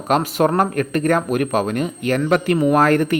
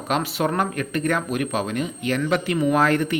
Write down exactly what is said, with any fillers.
നോക്കാം. സ്വർണം എട്ട് ഗ്രാം ഒരു പവന് എൺപത്തി മൂവായിരത്തി